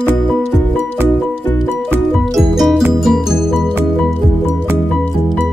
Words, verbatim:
(no speech)